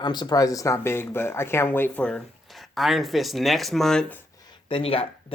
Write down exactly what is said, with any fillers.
I'm surprised it's not big, but I can't wait for Iron Fist next month. Then you got